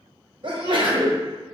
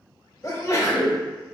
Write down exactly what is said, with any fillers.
(no speech)